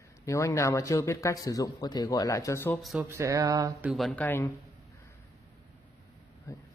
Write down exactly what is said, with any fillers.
Nếu anh nào mà chưa biết cách sử dụng có thể gọi lại cho shop, shop sẽ tư vấn các anh.